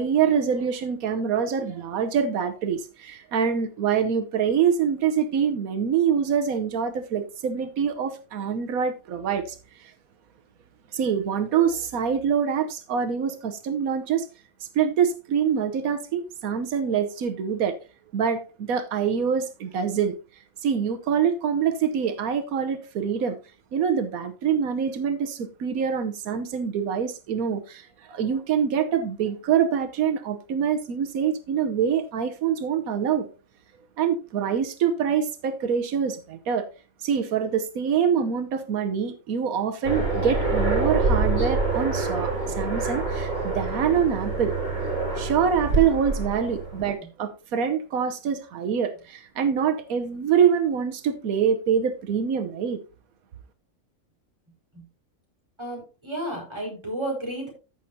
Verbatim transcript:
higher resolution cameras or larger batteries. And while you praise simplicity, many users enjoy the flexibility of Android provides. See, want to sideload apps or use custom launchers, split the screen multitasking? Samsung lets you do that, but the iOS doesn't. See, you call it complexity, I call it freedom. You know, the battery management is superior on Samsung device. You know, you can get a bigger battery and optimize usage in a way iPhones won't allow, and price to price spec ratio is better. See, for the same amount of money you often get more hardware on Sa- Samsung than on Apple. Sure, Apple holds value, but upfront cost is higher, and not everyone wants to play pay the premium, right? Um, yeah, I do agree